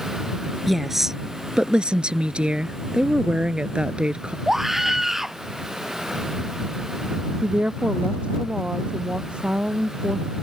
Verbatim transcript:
Yes, but listen to me, dear. They were wearing it that day to call. He therefore left the lodge and walked silently forth